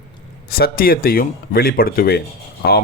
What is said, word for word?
சத்தியத்தையும் வெளிப்படுத்துவேன். ஆம்.